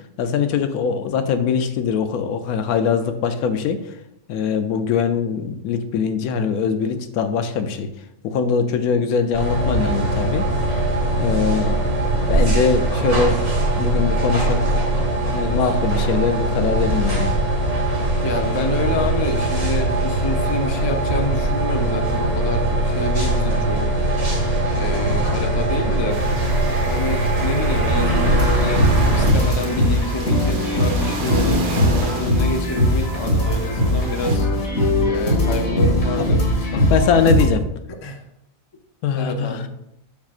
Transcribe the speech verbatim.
Ya senin çocuk o zaten bilinçlidir. O, o hani haylazlık başka bir şey. Ee, bu güvenlik bilinci hani öz bilinç daha başka bir şey. Bu konuda da çocuğa güzelce anlatman lazım tabii. Ee, Bence şöyle bugün bir konuşup e, makul bir şeyler bir karar verin yani. Ya ben öyle abi şimdi hususi bir şey yapacağımı düşünmüyorum zaten. O kadar şey yapayım bizim çocuk. Eee harita değil de ama ne bileyim yani istemeden bir ilke bir tepki var. Bir şey olmuş. Önüne geçebilmek açısından biraz eee kaygılarım vardı. Bak ben sana ne diyeceğim? Evet abi.